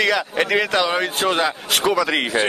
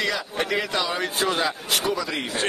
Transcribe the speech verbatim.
è diventata una viziosa scopatrice.